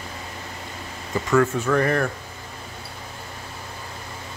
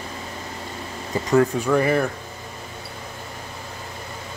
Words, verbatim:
The proof is right here.